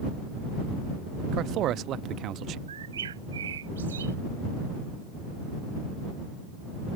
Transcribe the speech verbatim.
Carthoris left the council chamber.